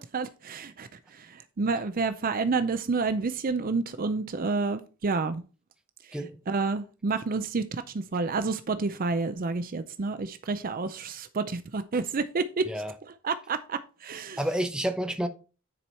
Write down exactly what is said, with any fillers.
Dann ma wir verändern das nur ein bisschen und und, äh, ja, Ge äh, machen uns die Taschen voll. Also Spotify, sage ich jetzt, ne? Ich spreche aus Spotify-Sicht. Ja. Aber echt, ich habe manchmal